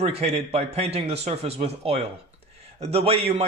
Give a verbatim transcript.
lubricate it by painting the surface with oil. The way you might